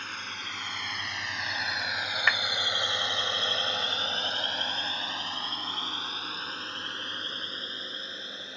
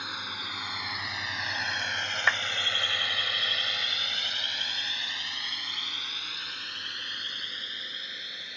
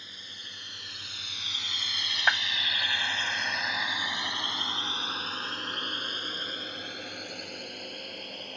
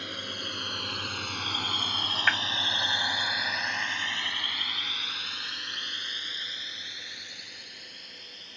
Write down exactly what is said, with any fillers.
(no speech)